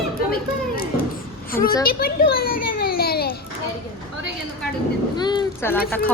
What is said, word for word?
चला आता